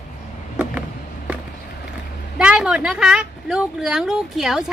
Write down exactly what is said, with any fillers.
ได้หมดนะคะลูกเหลืองลูกเขียว